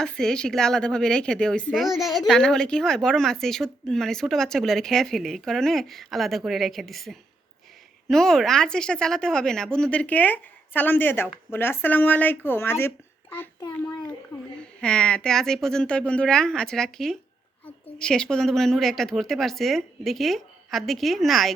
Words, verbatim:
আছে সেগুলো আলাদাভাবে রেখে দেওয়া হয়েছে, তা না হলে কি হয় বড় মাছ এই মানে ছোটো বাচ্চাগুলোরে খেয়ে ফেলে, এই কারণে আলাদা করে রেখে দিছে। নূর আর চেষ্টা চালাতে হবে না, বন্ধুদেরকে সালাম দিয়ে দাও, বলো আসসালামু আলাইকুম। আজ হ্যাঁ তো আজ এই পর্যন্তই বন্ধুরা, আজ রাখি। শেষ পর্যন্ত মনে নূরে একটা ধরতে পারছে, দেখি হাত দেখি না।